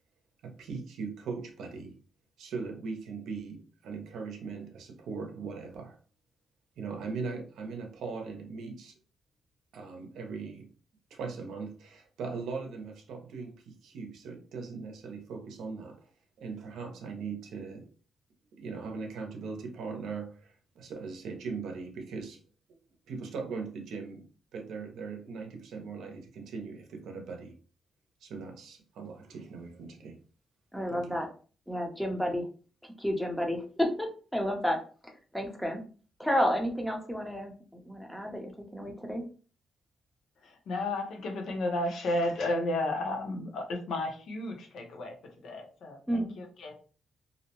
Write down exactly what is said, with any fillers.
a P Q coach buddy so that we can be an encouragement, a support, whatever. You know, I'm in a I'm in a pod and it meets um, every twice a month, but a lot of them have stopped doing P Q, so it doesn't necessarily focus on that. And perhaps I need to, you know, have an accountability partner, so as I say, gym buddy, because people stop going to the gym, but they're they're ninety percent more likely to continue if they've got a buddy. So that's what I've taken away from today. I love that. Yeah, gym buddy, P Q gym buddy. I love that. Thanks, Graham. Carol, anything else you want to want to add that you're taking away today? No, I think everything that I shared earlier um, is my huge takeaway for today. So thank mm. you again.